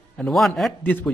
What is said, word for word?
and one at this position.